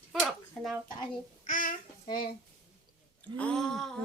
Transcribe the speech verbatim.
nào tại gì à